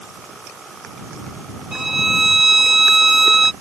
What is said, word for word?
(no speech)